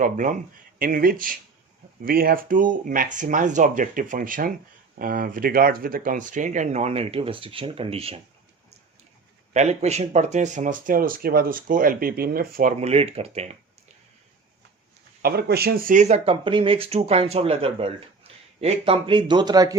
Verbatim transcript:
problem in which we have to maximize the objective function uh, with regards with the constraint and non-negative restriction condition. पहले question पढ़ते हैं, समझते हैं और उसके बाद उसको L P P में फॉर्मुलेट करते हैं. Our question says a company makes two kinds of leather belt. एक कंपनी दो तरह की